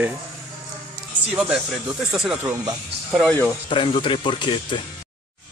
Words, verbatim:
Sì, vabbè, Freddo, te stasera tromba. Però io prendo tre porchette.